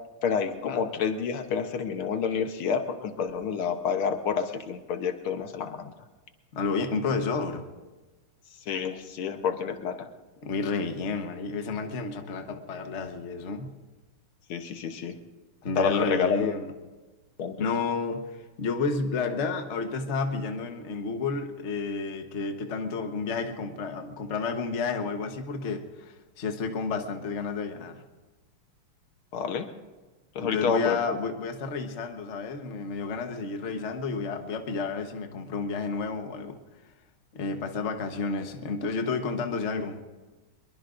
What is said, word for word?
pero ahí como tres días apenas terminamos la universidad porque un patrón nos la va a pagar por hacerle un proyecto de una salamandra. A lo bien, un profesor. Sí, sí, es por tener plata. Muy re bien, marico. Ese man tiene mucha plata para pagarle así eso. Sí, sí, sí, sí. Estaba le regalando. No, yo pues la verdad, ahorita estaba pillando en, en Google eh, que, que tanto, un viaje que comprar, comprarme algún viaje o algo así porque sí estoy con bastantes ganas de viajar. Vale. Entonces, Entonces ahorita voy, a, voy, voy a estar revisando, ¿sabes? Me, me dio ganas de seguir revisando y voy a, voy a pillar a ver si me compro un viaje nuevo o algo eh, para estas vacaciones. Entonces yo te voy contando si algo.